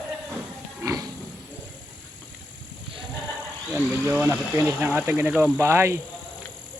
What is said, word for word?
Yan, medyo napipinis ng ating ginagawang bahay.